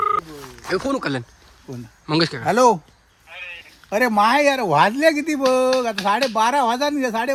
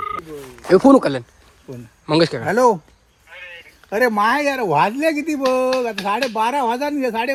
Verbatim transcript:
हे फोन उचललं मंगेश का? हॅलो, अरे माय यार वाजले किती बघ आता, साडे बारा वाजा साडे